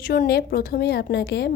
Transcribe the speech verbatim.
চূর্ণে প্রথমে আপনাকে